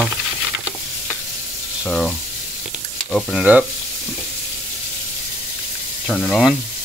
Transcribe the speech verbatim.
So open it up, turn it on.